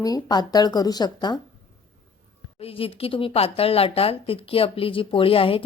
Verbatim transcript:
तुम्ही पातळ करू शकता. जितकी तुम्ही पातळ लाटाल तितकी आपली जी पोळी आहे